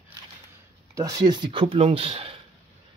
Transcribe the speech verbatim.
Das hier ist die Kupplungs